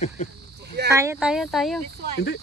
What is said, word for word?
Tayo, tayo, tayo. Hindi.